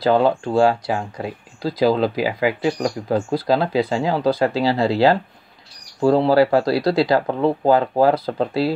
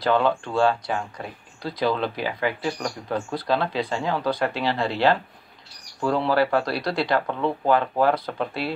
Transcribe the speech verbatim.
colok dua jangkrik. Itu jauh lebih efektif, lebih bagus, karena biasanya untuk settingan harian burung murai batu itu tidak perlu kuar-kuar seperti